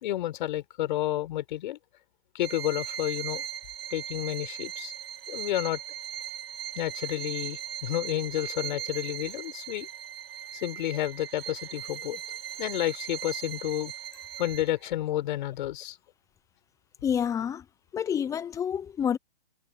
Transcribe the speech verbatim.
Humans are like a raw material capable of uh, you know taking many shapes. We are not naturally you know angels or naturally villains. We simply have the capacity for both, and life shape us into one direction more than others. Yeah, but even though